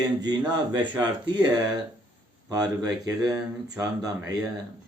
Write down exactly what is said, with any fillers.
Cina ve şartiye parvekirin çandameye